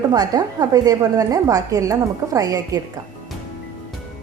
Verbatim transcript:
മാറ്റാം. അപ്പോൾ ഇതേപോലെ തന്നെ ബാക്കിയെല്ലാം നമുക്ക് ഫ്രൈ ആക്കി എടുക്കാം.